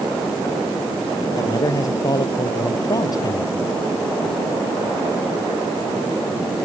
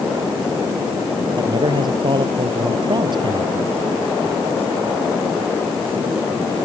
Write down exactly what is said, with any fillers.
Canada has a followed program of France currently.